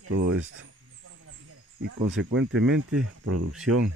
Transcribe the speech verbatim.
todo esto. Y consecuentemente producción.